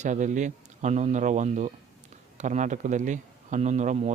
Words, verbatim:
ಏಷ್ಯಾದಲ್ಲಿ ಹನ್ನೊಂದು ನೂರ ಒಂದು, ಕರ್ನಾಟಕದಲ್ಲಿ ಹನ್ನೊಂದು ನೂರ ಮೂವತ್ತು.